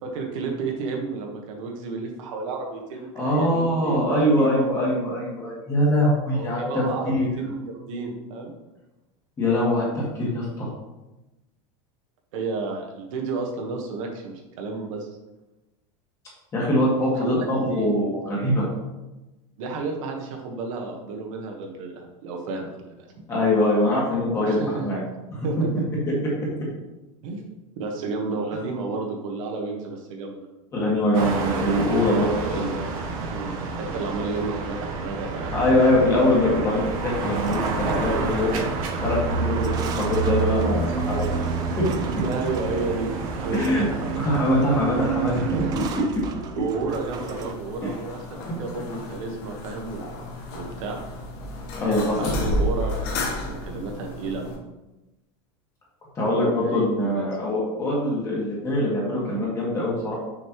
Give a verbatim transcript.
فاكر كليب اي تي ام لما كان ويجز بيلف حوالي عربيتين تانيين اه، ايوه جامدين؟ ايوه ايوه ايوه أيوة. يا لهوي هو على في بقى التفكير. عربيتين جامدين، فاهم؟ يا لهوي على التفكير يا اسطى. هي الفيديو اصلا نفسه نكش مش الكلام بس. يا اخي الواد بابلو ده كمان دماغه دي غريبه. دي حاجات ما حدش ياخد بالها باله منها غير لو فان، خلي بالك. ايوه ايوه، انا عارف ان انت راجل محمد. بس جامدة، وغنيمة برضه كلها على ويجز بس جامدة. غني وجع الكوره برضه. مم. الحتة اللي عمال يقول له فتح دماغك. ايوه ايوه، في الاول ده كنت عامل ايوه هي دي. عملتها عملتها عملتها. وورا جامدة برضه، ورا ورا أحسن حاجة برضه الكاريزما، فاهم؟ وبتاع. ايوه طبعا. ورا كلماتها تقيلة. كنت هقول لك برضه ان هو هو الاثنين اللي بيعملوا كلمات جامده قوي بصراحه.